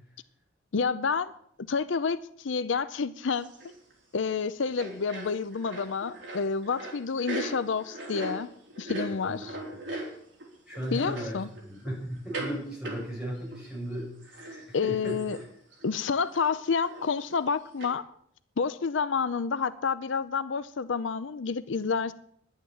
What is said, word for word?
Ya ben Taika Waititi'ye gerçekten e, şeyle ya bayıldım adama. E, What We Do in the Shadows diye bir film var. Şu an Biliyor çok merak musun? ettim. Yok işte bakacağım şimdi. E, Sana tavsiyem konusuna bakma. Boş bir zamanında hatta birazdan boşsa zamanın gidip izlersin.